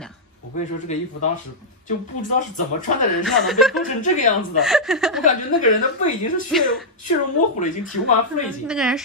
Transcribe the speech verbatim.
我跟你说，这个衣服当时就不知道是怎么穿在人身上能被勾成这个样子的。我感觉那个人的背已经是血肉血肉模糊了，已经体无完肤了，已经。那个人。